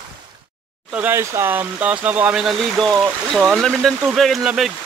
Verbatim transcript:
So guys, um, tapos na po kami ng ligo. So, ang lamig ng tubig, ang lamig.